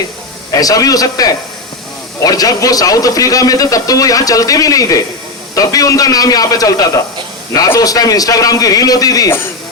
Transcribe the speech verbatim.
ऐसा भी हो सकता है। और जब वो साउथ अफ्रीका में थे तब तो वो यहाँ चलते भी नहीं थे, तब भी उनका नाम यहाँ पे चलता था। ना तो उस टाइम इंस्टाग्राम की रील होती थी,